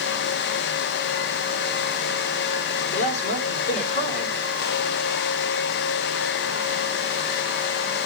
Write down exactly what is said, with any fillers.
The last month has been a crime.